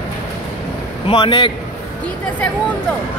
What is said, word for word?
Monek. quince segundos.